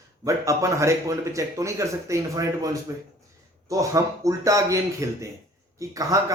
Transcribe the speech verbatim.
but अपन हर एक point पे check तो नहीं कर सकते इन्फिनिट पॉइंट्स पे, तो हम उल्टा गेम खेलते हैं कि कहाँ